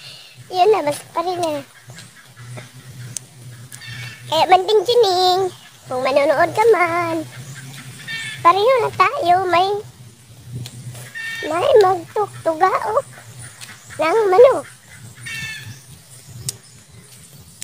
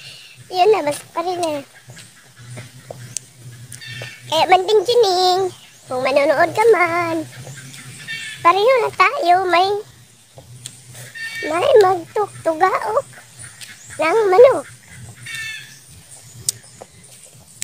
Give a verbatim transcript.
Yan na, basta pa rin na. Kaya Banding Chining, kung manonood ka man, pareho na tayo, may may magtugtugaok ng manok.